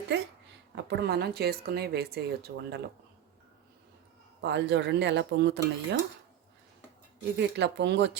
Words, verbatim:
అయితే అప్పుడు మనం చేసుకునే వేసేయచ్చు ఉండలు. పాలు చూడండి ఎలా పొంగుతున్నాయో. ఇవి ఇట్లా పొంగు వచ్చి